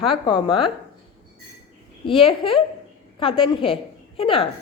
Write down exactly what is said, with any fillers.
हा कॉमा यह कदन है है ना।